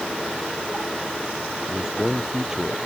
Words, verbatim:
was going to feature